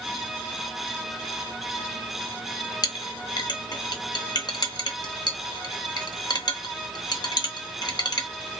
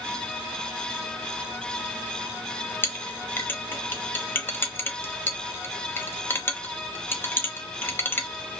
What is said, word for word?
(no speech)